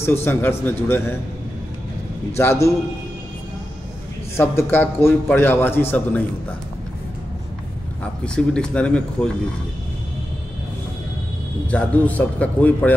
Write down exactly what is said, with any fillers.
से उस संघर्ष में जुड़े हैं। जादू शब्द का कोई पर्यायवाची शब्द नहीं होता, आप किसी भी डिक्शनरी में खोज लीजिए। जादू शब्द का कोई पर्याय